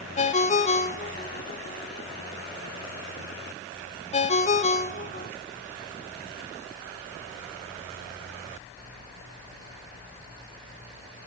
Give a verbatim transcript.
(no speech)